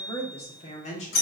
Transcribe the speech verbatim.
heard this affair mentioned.